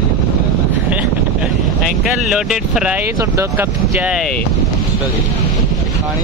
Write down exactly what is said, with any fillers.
Uncle loaded fries और दो cup चाय।